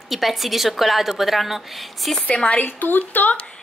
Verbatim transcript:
i pezzi di cioccolato potranno sistemare il tutto.